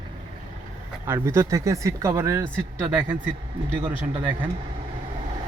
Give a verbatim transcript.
আর ভিতর থেকে সিট কভারের সিটটা দেখেন, সিট ডেকোরেশনটা দেখেন,